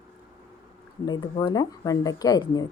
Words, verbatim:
ഇതുപോലെ വെണ്ടയ്ക്ക അരിഞ്ഞ് വെക്കുക.